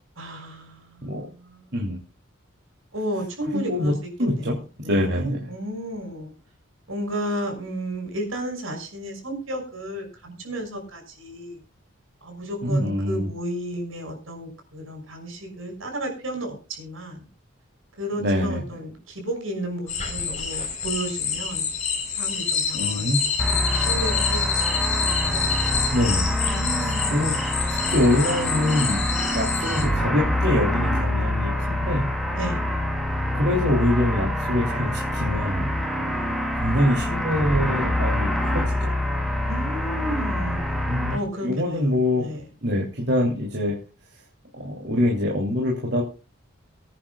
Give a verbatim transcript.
뭐 음. 어 충분히 그리고 그럴 수 뭐 또 있겠네요. 있죠. 네. 네네네. 어. 뭔가 음 일단은 자신의 성격을 감추면서까지 어 무조건 그 음음. 모임의 어떤 그런 방식을 따라갈 필요는 없지만 그렇지만 네네네. 어떤 기복이 있는 모습을 너무 보여주면 사람들이 좀 당황할 수 음. 있고 신뢰가 깨질 수 있으니까. 네. 그리고 음. 특히 온라인은 약속을 가볍게 여기는 경향이 큰데 네. 그래서 오히려 약속을 잘 지키면 굉장히 신뢰감이 커지죠. 음. 음 어 요거는 그렇겠네요. 뭐 네. 네 비단 이제 어 우리가 이제 업무를 보다